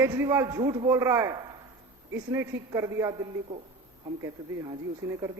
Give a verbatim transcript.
केजरीवाल झूठ बोल रहा है, इसने ठीक कर दिया दिल्ली को। हम कहते थे हाँ जी उसी ने कर दिया।